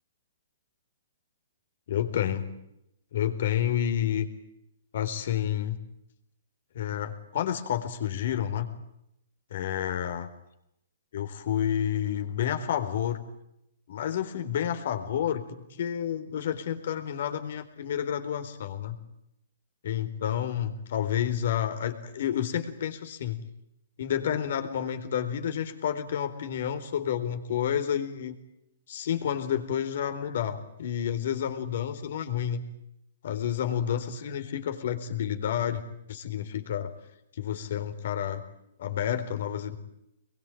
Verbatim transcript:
Eu tenho. Eu tenho e, assim, é, quando as cotas surgiram, né, eu fui bem a favor, mas eu fui bem a favor porque eu já tinha terminado a minha primeira graduação, né? Então, talvez a, a- eu, eu sempre penso assim, em determinado momento da vida a gente pode ter uma opinião sobre alguma coisa e cinco anos depois já mudar. E às vezes a mudança não é ruim, né? Às vezes a mudança significa flexibilidade, significa que você é um cara aberto a novas ideias.